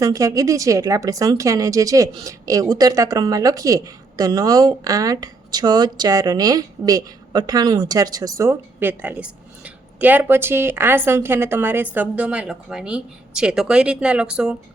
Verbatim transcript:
સંખ્યા કીધી છે એટલે આપણે સંખ્યાને જે છે એ ઉતરતા ક્રમમાં લખીએ તો નવ આઠ છ ચાર અને બે અઠ્ઠાણું હજાર છસો બેતાલીસ. ત્યાર પછી આ સંખ્યાને તમારે શબ્દોમાં લખવાની છે. તો કઈ રીતના લખશો?